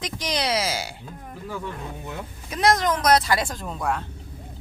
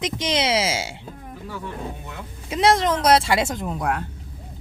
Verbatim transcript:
띠끼. 응? 끝나서 좋은 거야? 끝나서 좋은 거야? 잘해서 좋은 거야?